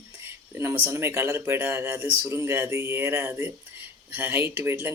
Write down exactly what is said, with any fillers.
நம்ம சொன்னமே கலர் பேடாகாது, சுருங்காது, ஏறாது, ஹைட்டு வெயிட்லாம்